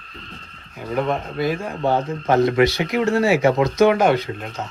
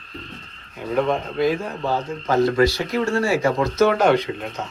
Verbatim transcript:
ഇവിടെ പെയ്ത ബാത്റൂം പല്ല് ബ്രഷൊക്കെ ഇവിടെ തന്നെ തേക്കാം, പുറത്തു പോകേണ്ട ആവശ്യമില്ല കേട്ടോ.